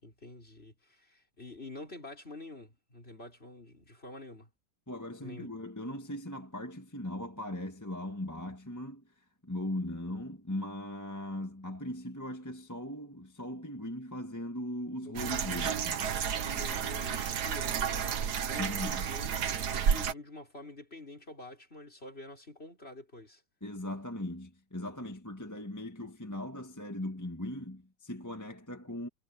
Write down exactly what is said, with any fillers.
Entendi. E, e não tem Batman nenhum. Não tem Batman de, de forma nenhuma. Pô, agora você me Nem... pegou. Eu não sei se na parte final aparece lá um Batman ou não, mas a princípio eu acho que é só o, só o Pinguim fazendo os rolos dele. De uma forma independente ao Batman, eles só vieram a se encontrar depois. Exatamente, exatamente, porque daí meio que o final da série do Pinguim se conecta com